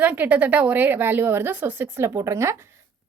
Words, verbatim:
தான் கிட்டத்தட்ட ஒரே வேல்யூவாக வருது. ஸோ சிக்ஸில் போட்டுருங்க.